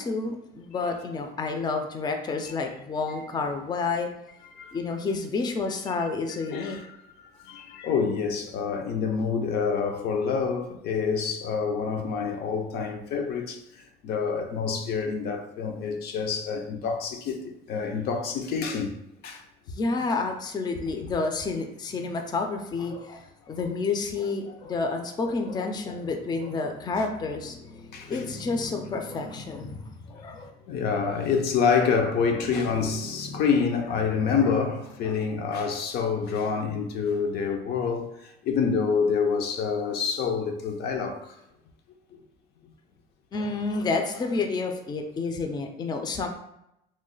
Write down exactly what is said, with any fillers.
too, but you know, I love directors like Wong Kar-wai. You know, his visual style is so unique. Oh, yes, uh, In the Mood uh, for Love is uh, one of my all time favorites. The atmosphere in that film is just uh, intoxicating. Uh, intoxicating. Yeah, absolutely. The cin- cinematography, the music, the unspoken tension between the characters, it's just so perfection. Yeah, it's like a poetry on screen. I remember feeling uh, so drawn into their world, even though there was uh, so little dialogue. Mm, that's the beauty of it, isn't it? You know, some